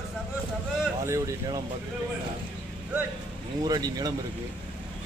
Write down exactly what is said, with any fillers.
பாலையோடைய நிலம் பார்த்துக்கிட்டிங்கன்னா நூறு அடி நிலம் இருக்குது.